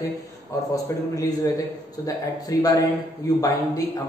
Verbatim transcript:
और phosphate group release हुए थे. So that at three bar end you bind the